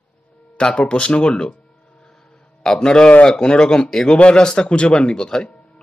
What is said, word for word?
তারপর প্রশ্ন করল, আপনারা কোনো রকম এগোবার রাস্তা খুঁজে পাননি বোধহয়?